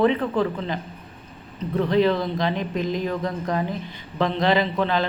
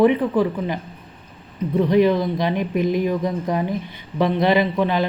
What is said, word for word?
కోరిక కోరుకున్న గృహయోగం కానీ, పెళ్లి యోగం కానీ, బంగారం కొనాలని